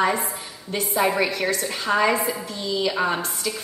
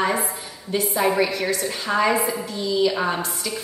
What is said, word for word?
This side right here, so it has the um, stick